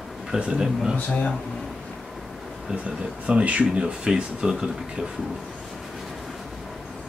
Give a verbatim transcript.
president. Mm, sayang. President. Somebody shoot in your face, so you got to be careful.